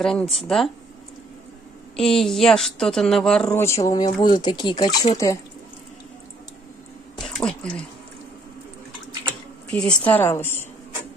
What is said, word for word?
страница, да? И я что-то наворочила. У меня будут такие качеты. Ой, перестаралась.